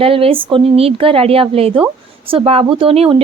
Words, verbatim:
వేసుకొని నీట్గా రెడీ అవ్వలేదు. సో బాబుతోనే ఉండి